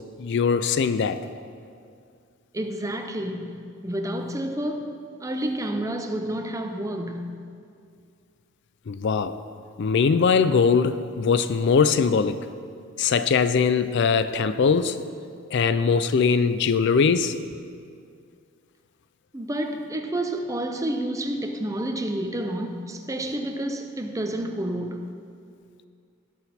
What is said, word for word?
You're saying that. Exactly. Without silver, early cameras would not have worked. Wow. Meanwhile, gold was more symbolic, such as in uh, temples and mostly in jewelries. But it was also used in technology later on, especially because it doesn't corrode.